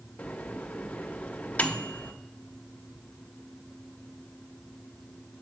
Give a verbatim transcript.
(no speech)